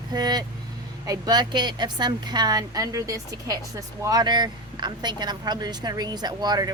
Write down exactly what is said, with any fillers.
put a bucket of some kind under this to catch this water. I'm thinking I'm probably just going to reuse that water to